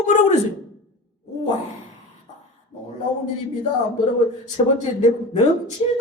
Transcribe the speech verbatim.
뭐라고 그랬어요? 우와, 놀라운 일입니다. 뭐라고 세 번째 넘치는